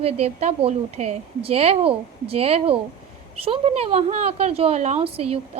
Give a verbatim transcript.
वे देवता बोल उठे, जय हो जय हो। शुंभ ने वहां आकर ज्वालाओं से युक्त